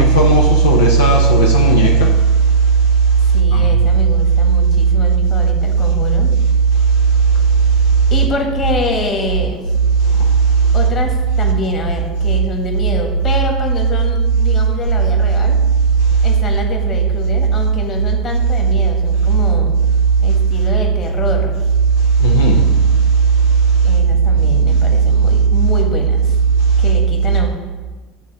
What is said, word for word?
famoso sobre esa, sobre esa muñeca. Sí, esa me gusta muchísimo, es mi favorita, El Conjuro. Y porque otras también, a ver, que son de miedo, pero pues no son, digamos, de la vida real. Están las de Freddy Krueger, aunque no son tanto de miedo, son como estilo de terror. Uh-huh. Esas también me parecen muy, muy buenas, que le quitan a